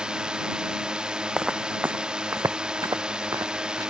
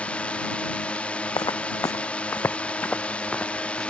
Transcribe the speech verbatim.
(no speech)